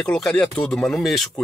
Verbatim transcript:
Eu colocaria tudo, mas não mexo com